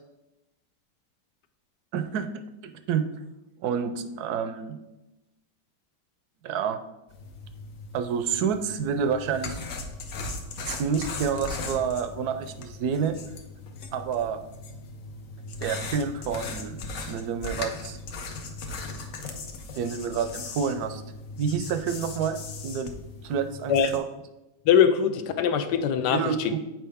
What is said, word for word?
Und ähm, ja, also Suits würde wahrscheinlich nicht genau das, wonach ich mich sehne, aber der Film von, wenn du mir was, den du mir gerade empfohlen hast. Wie hieß der Film nochmal, den du zuletzt angeschaut hast? The Recruit, ich kann dir mal später eine Nachricht schicken.